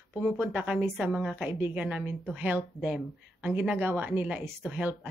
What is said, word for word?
pumupunta kami sa mga kaibigan namin to help them. Ang ginagawa nila is to help us.